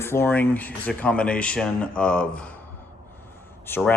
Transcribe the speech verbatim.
Flooring is a combination of ceramic